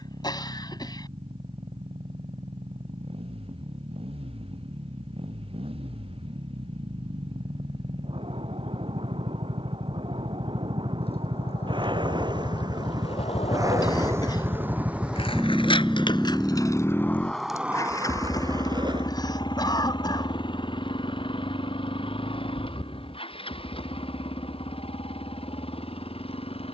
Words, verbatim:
(no speech)